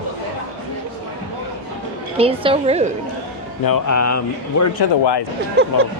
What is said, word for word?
He's so rude. No, um, word to the wise. Well,